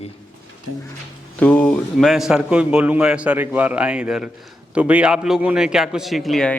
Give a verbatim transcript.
तो मैं सर को भी बोलूँगा, सर एक बार आएँ इधर, तो भाई आप लोगों ने क्या कुछ सीख लिया है?